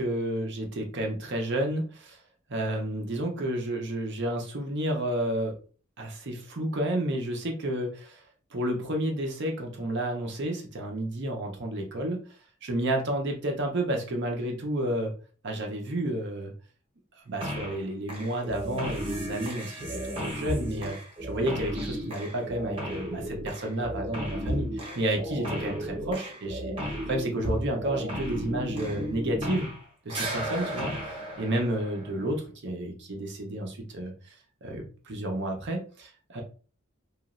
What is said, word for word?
Heu, j'étais quand même très jeune. Hem, disons que je je j'ai un souvenir, heu, assez flou quand même, mais je sais que pour le premier décès, quand on me l'a annoncé, c'était un midi en rentrant de l'école. Je m'y attendais peut-être un peu parce que malgré tout, heu, bah, j'avais vu, heu, bah, sur les les les mois d'avant et les années, même si j'étais encore jeune, mais heu, je voyais qu'il y avait quelque chose qui n'allait pas quand même avec, heu, bah, cette personne-là, par exemple, dans ma famille, mais avec qui j'étais quand même très proche et j'ai le problème, c'est qu'aujourd'hui encore, j'ai que des images, heu, négatives de cette personne, tu vois? Et même, heu, de l'autre qui est qui est décédé ensuite, heu heu, plusieurs mois après.